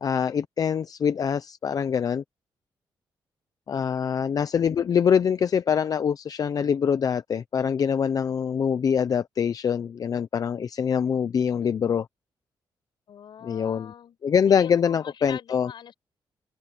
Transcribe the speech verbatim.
ah, "It ends with us," parang gano'n. Ah, nasa libro libro din kasi parang nauso siya na libro dati, parang ginawan ng movie adaptation, gano'n. Parang isina-movie yung libro. Iyon, Oh, maganda, hindi ang ganda po ng masyadong kukuwento. maano